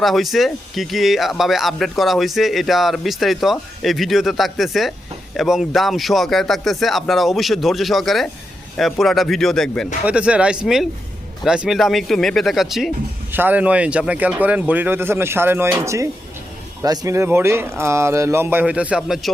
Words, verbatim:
করা হয়েছে, কী কীভাবে আপডেট করা হয়েছে এটার বিস্তারিত এই ভিডিওতে থাকতেছে এবং দাম সহকারে থাকতেছে। আপনারা অবশ্যই ধৈর্য সহকারে পুরাটা ভিডিও দেখবেন। হইতেছে রাইস মিল, রাইস মিলটা আমি একটু মেপে দেখাচ্ছি, সাড়ে নয় ইঞ্চি। আপনি খেয়াল করেন বডিটা হইতেছে আপনার সাড়ে নয় ইঞ্চি রাইস মিলের বডি, আর লম্বাই হইতেছে আপনার